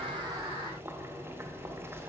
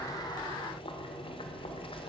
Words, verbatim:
(no speech)